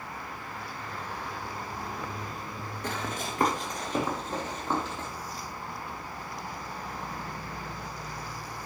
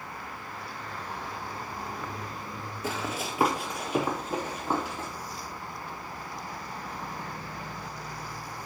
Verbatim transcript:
(no speech)